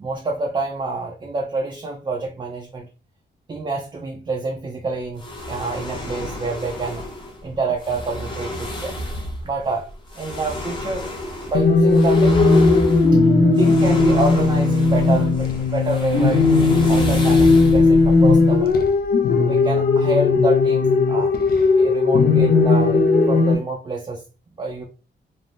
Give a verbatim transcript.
Most of the time, uh, in the traditional project management, team has to be present physically in, uh, in a place where they can interact or communicate with them. But uh, in the future, by using the technology, team can be organized better, better way by all the time present across the world. We can hire the team uh, remote in uh, from the remote places by